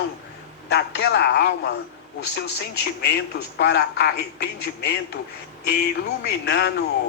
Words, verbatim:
daquela alma os seus sentimentos para arrependimento, iluminando